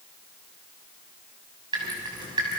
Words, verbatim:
(no speech)